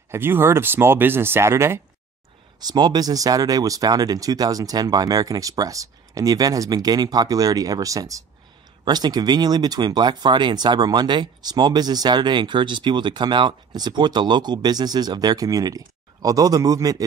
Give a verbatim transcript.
Have you heard of Small Business Saturday? Small Business Saturday was founded in two thousand ten by American Express, and the event has been gaining popularity ever since. Resting conveniently between Black Friday and Cyber Monday, Small Business Saturday encourages people to come out and support the local businesses of their community. Although the movement